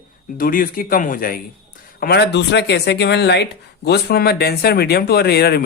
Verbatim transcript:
दूरी उसकी कम हो जाएगी। हमारा दूसरा केस है कि when light goes from a denser medium to a rare